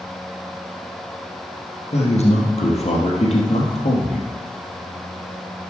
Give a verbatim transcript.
That is not good, father, he did not call me.